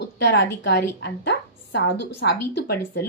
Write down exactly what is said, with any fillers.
ಉತ್ತರಾಧಿಕಾರಿ ಅಂತ ಸಾಧು ಸಾಬೀತುಪಡಿಸಲು